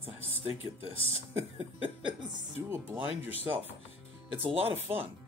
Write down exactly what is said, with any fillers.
I stink at this. Do a blind yourself. It's a lot of fun.